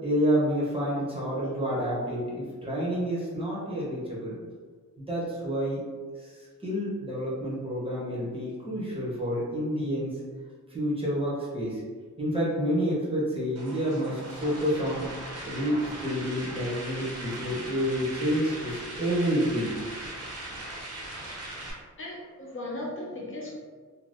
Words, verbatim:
area may find it's harder to adapt it if training is not yet reachable. That's why skill development program will be crucial for Indians' future workspace. In fact, many experts say India must focus on reskilling gradually before A I changes everything. And one of the biggest